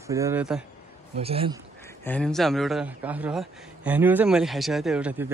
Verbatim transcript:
फुलेर यता गइसकेन। यहाँ चाहिँ हाम्रो एउटा काँक्रो हो। यहाँ चाहिँ मैले खाइसकेको थिएँ एउटा त्यो